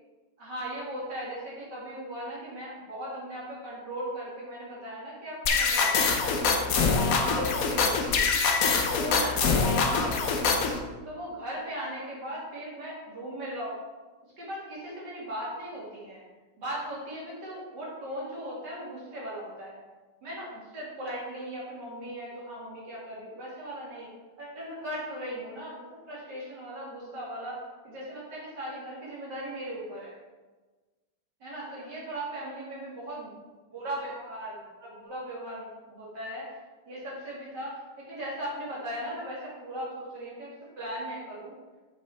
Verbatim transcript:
हाँ, ये होता है। जैसे कि कभी हुआ ना कि मैं बहुत अपने आप पे कंट्रोल करके, मैंने बताया ना कि आपको मैंने तो वो घर पे आने के बाद फिर मैं रूम में लॉक, उसके बाद किसी से मेरी बात नहीं होती है। बात होती है भी तो वो टोन जो होता है वो गुस्से वाला होता है। मैं ना उससे पोलाइटली, या फिर मम्मी है तो हाँ मम्मी क्या कर रही हो, वैसे वाला नहीं। अरे मैं कर तो रही हूँ ना, मतलब फ्रस्ट्रेशन वाला, गुस्सा वाला, कि जैसे लगता है कि सारी घर की जिम्मेदारी मेरे ऊपर है है ना। तो ये थोड़ा फैमिली में भी बहुत बुरा व्यवहार, बुरा बुरा व्यवहार होता है। ये सबसे भी था। लेकिन जैसा आपने बताया ना, मैं वैसे पूरा अब सोच रही हूँ कि प्लान मैं करूँ।